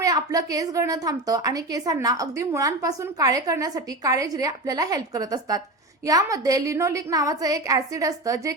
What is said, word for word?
आपलं केस गळणं थांबतं आणि केसांना अगदी मुळांपासून काळे करण्यासाठी काळे जिरे आपल्याला हेल्प करत असतात। यामध्ये लिनोलिक नावाचं एक ऍसिड असतं जे